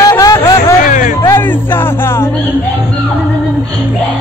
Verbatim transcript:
Elisa!